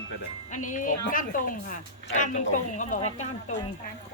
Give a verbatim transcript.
อันนี้ก้านตรงค่ะก้านมันตรงเขาบอกว่าก้านตรง